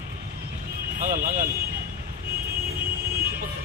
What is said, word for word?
ఆగాలి ఆగాలి